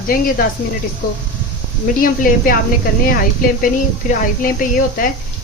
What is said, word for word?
देंगे दस मिनट इसको मीडियम फ्लेम पे आपने करने हैं, हाई फ्लेम पे नहीं। फिर हाई फ्लेम पे ये होता है